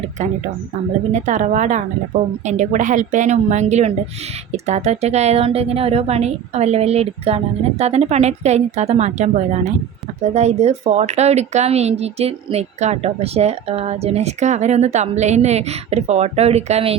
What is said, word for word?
എടുക്കാൻ കേട്ടോ. നമ്മൾ പിന്നെ തറവാടാണല്ലോ, അപ്പോൾ എൻ്റെ കൂടെ ഹെൽപ്പ് ചെയ്യാൻ ഉമ്മെങ്കിലും ഉണ്ട്. ഇത്താത്ത ഒറ്റക്കായതുകൊണ്ട് ഇങ്ങനെ ഓരോ പണി വല്ല വല്ല എടുക്കുകയാണ്. അങ്ങനെ ഇത്താത്തൻ്റെ പണിയൊക്കെ കഴിഞ്ഞ് ഇത്താത്ത മാറ്റാൻ പോയതാണേ. അപ്പോൾ ഇതാ ഇത് ഫോട്ടോ എടുക്കാൻ വേണ്ടിയിട്ട് നിൽക്കാം കേട്ടോ. പക്ഷേ ജുനൈസ്ക്ക് അവരൊന്ന് തംബ്ലൈന് ഒരു ഫോട്ടോ എടുക്കാൻ വേണ്ടി